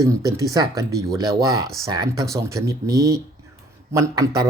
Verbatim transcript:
ซึ่งเป็นที่ทราบกันดีอยู่แล้วว่าสารทั้งสองชนิดนี้มันอันตราย